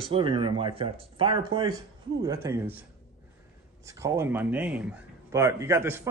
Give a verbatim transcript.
This living room like that. Fireplace, ooh, that thing is, it's calling my name. But you got this